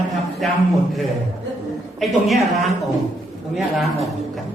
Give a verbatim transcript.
นะครับจำหมดเลยไอ้ตรงเนี้ยล้างออกตรงเนี้ยล้างออก